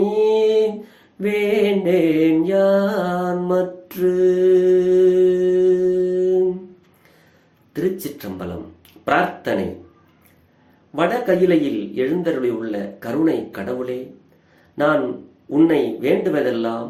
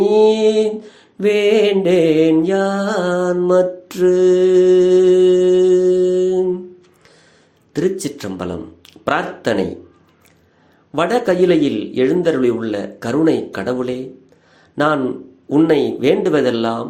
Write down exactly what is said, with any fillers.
வேண்டேன் யான் மற்று. திருச்சிற்றம்பலம். பிரார்த்தனை. வட கையிலையில் எழுந்தருளியுள்ள கருணை கடவுளே, நான் உன்னை வேண்டுவதெல்லாம்